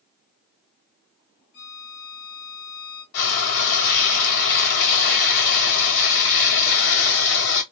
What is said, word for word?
(no speech)